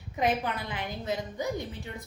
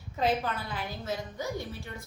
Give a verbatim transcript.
ക്രേപ്പാണ് lining വരുന്നത്. Limited